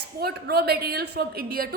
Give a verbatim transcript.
export raw material from India to